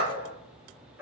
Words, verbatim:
(no speech)